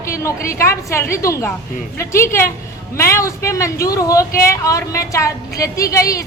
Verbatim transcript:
की नौकरी का सैलरी दूंगा। ठीक है, मैं उस पे मंजूर होके और मैं लेती गई।